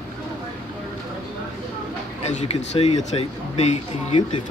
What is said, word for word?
As you can see, it's a beautiful